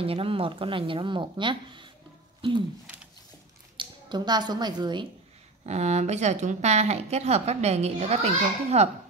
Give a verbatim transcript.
Nhấn năm một, con này nhấn năm một nhé. Chúng ta xuống bài dưới. À, bây giờ chúng ta hãy kết hợp các đề nghị với các tình huống thích hợp.